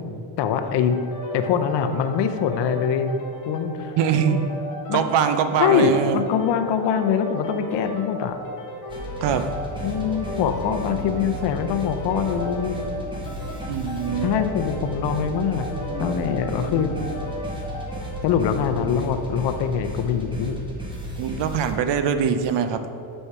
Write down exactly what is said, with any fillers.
แต่ว่าไอ้ไอ้พวกนั้นอ่ะมันไม่สนอะไรเลยคุณ ก็บางก็บางใช่เลยมันก็ว่างก็ว่างเลยแล้วผมก็ต้องไปแก้ทั้งหมดอ่ะครับหัวข้อบางทีมันแสบไม่ต้องหัวข้อเลยใช่ผมผมลองเลยมากนั่นแหละก็คือสรุปแล้วงานนั้นรอดรอดได้ไงก็ไม่รู้แล้วผ่านไปได้ด้วยดีใช่ไหมครับ